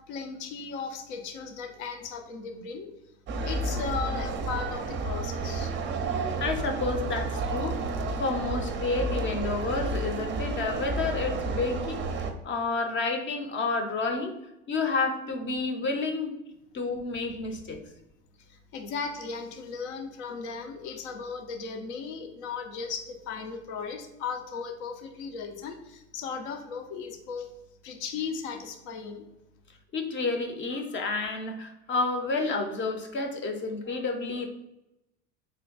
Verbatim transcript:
plenty of sketches that ends up in the brain. It's uh, like part of the process. I suppose that's true for most creative endeavors, isn't it? Uh, Whether it's baking or writing or drawing, you have to be willing to make mistakes. Exactly, and to learn from them, it's about the journey, not just the final products. Although a perfectly risen sort of loaf is per- pretty satisfying. It really is, and a well observed sketch is incredibly